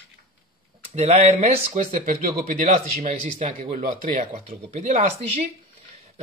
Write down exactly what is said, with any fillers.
della Hermes. Questo è per due coppie di elastici, ma esiste anche quello a tre e a quattro coppie di elastici.